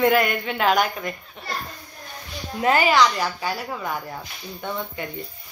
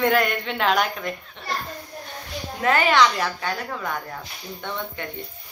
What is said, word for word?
मेरा हस्बैंड आड़ा करे। नहीं आ रहे आप, काहे घबरा रहे आप, चिंता मत करिए।